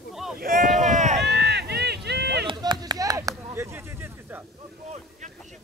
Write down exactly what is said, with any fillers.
Jedź, jedź, jedź, Krystian!